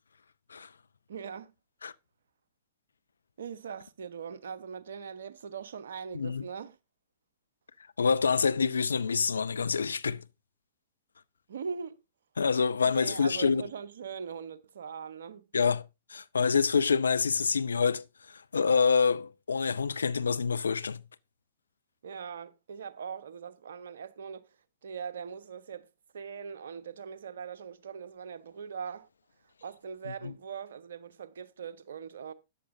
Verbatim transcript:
Ja, ich sag's dir, du. Also mit denen erlebst du doch schon einiges, Mhm. ne? Aber auf der anderen Seite, die will es nicht missen, wenn ich ganz ehrlich bin. Also, wenn wir jetzt Nee, also ich will vorstellen, schon schöne Hunde zu haben, ne? ja, wenn wir uns jetzt vorstellen, meine, es ist ein sieben Jahre alt, äh, ohne Hund könnte ich mir das nicht mehr vorstellen. Ja, ich habe auch, also das waren meine ersten Hunde, der, der musste das jetzt zehn und der Tommy ist ja leider schon gestorben, das waren ja Brüder aus demselben Mhm. Wurf, also der wurde vergiftet und äh,